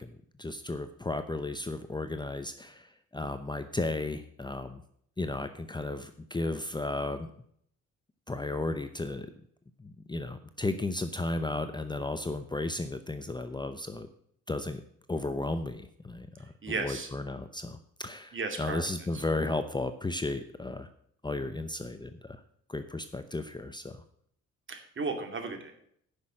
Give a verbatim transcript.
and just sort of properly sort of organize uh, my day. Um, you know, I can kind of give uh, priority to, you know, taking some time out and then also embracing the things that I love so it doesn't overwhelm me and I uh, avoid Yes. burnout. So, Yes, no, this has been prioritize. very helpful. I appreciate uh, all your insight and uh, great perspective here. So, You're welcome. Have a good day.